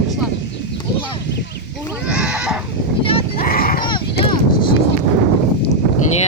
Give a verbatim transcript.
Ini